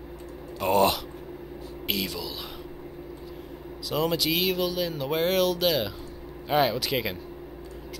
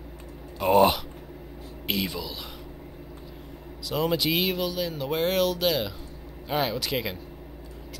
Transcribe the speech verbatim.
Oh, evil. So much evil in the world. Uh. Alright, what's kicking?